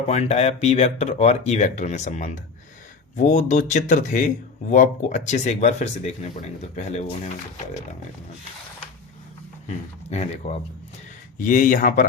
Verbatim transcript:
Point आया P vector और E vector में संबंध, वो दो चित्र थे वो आपको अच्छे से एक बार फिर से देखने पड़ेंगे। तो पहले वो उन्हें मैं दिखा देता हूँ एक मिनट। हम्म यहाँ देखो आप, ये यहाँ पर